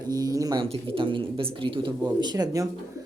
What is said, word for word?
i nie mają tych witamin. Bez gritu to byłoby średnio.